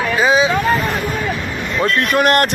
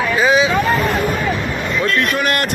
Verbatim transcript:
ওই পিছনে আছে।